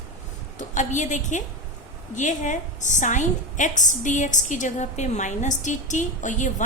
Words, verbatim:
तो अब ये देखिए, ये है साइन एक्स डी एक्स की जगह पे माइनस डी टी, और ये वन